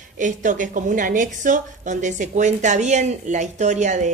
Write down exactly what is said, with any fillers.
esto que es como un anexo donde se cuenta bien la historia de